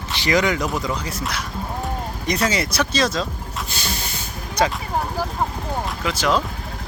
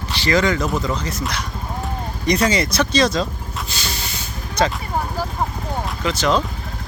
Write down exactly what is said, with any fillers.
기어를 넣어보도록 하겠습니다. 인생의 첫 기어죠. 자, 그렇죠.